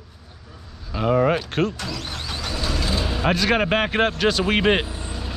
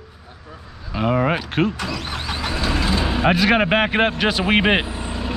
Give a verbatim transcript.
That's perfect. Yeah. All right, cool. I just got to back it up just a wee bit.